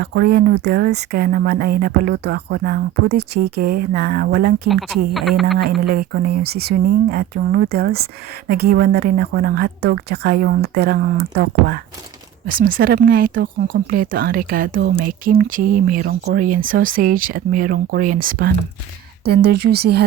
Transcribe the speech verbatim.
Korean noodles, kaya naman ay napaluto ako ng budae-jjigae na walang kimchi. Ayun na nga, inilagay ko na yung seasoning at yung noodles. Naghiwa na rin ako ng hotdog tsaka yung natirang tokwa. Mas masarap nga ito kung kompleto ang recado. May kimchi, mayroong Korean sausage at mayroong Korean spam. Tender juicy